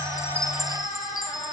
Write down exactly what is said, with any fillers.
(no speech)